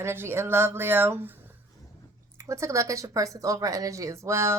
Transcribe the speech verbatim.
Energy in love, Leo. We'll take a look at your person's overall energy as well.